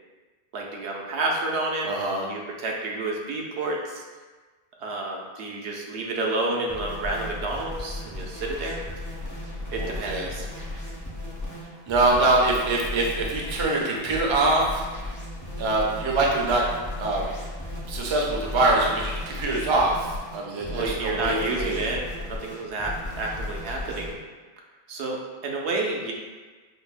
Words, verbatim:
Like, do you have a password on it? Do you Uh-huh. protect your U S B ports? Um, do you just leave it alone in a random McDonald's and just sit it there? It Okay. depends. Now now, if if if if you turn the computer off, uh, you're likely not, uh, successful with the virus because your computer's off. I mean, there Well, there's no you're not way using it, nothing is act actively happening. So, in a way, y